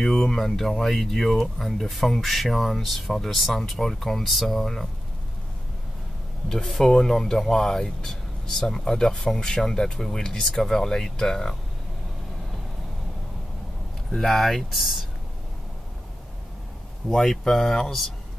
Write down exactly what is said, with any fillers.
and the radio and the functions for the central console, the phone on the right, some other function that we will discover later, lights, wipers,